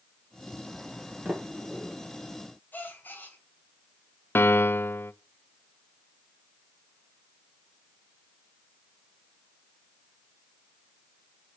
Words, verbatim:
(no speech)